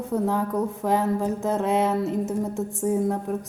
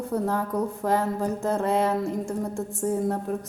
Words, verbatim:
фенакол, фен, вольтарен, інтометоцин, напроксен.